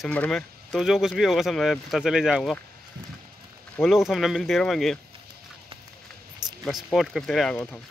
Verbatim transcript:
दिसंबर में, तो जो कुछ भी होगा सब मैं पता चले जाऊँगा। वो लोग तो हमने मिलते रहेंगे, बस सपोर्ट करते रहेगा हम।